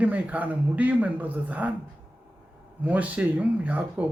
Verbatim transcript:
காண முடியும் என்பதுதான் மோசேயும் யாக்கோபும்